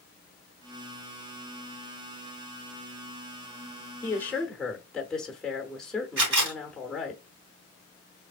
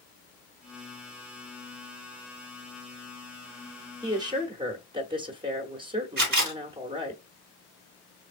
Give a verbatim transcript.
He assured her that this affair was certain to turn out all right.